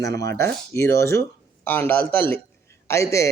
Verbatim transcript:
అన్నమాట ఈరోజు ఆండాళ్ళ తల్లి. అయితే